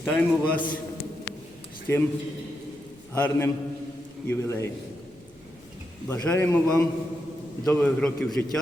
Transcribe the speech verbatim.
Вітаємо вас з тим гарним ювілеєм. Бажаємо вам довгих років життя.